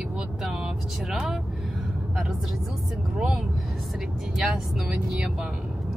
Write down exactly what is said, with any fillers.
И вот а, вчера разразился гром среди ясного неба.